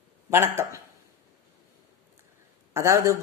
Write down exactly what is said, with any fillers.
வணக்கம். அதாவது